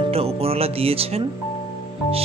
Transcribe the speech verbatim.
উপরওয়ালা দিয়েছেন